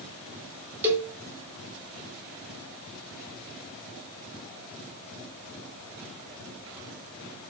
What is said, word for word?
(no speech)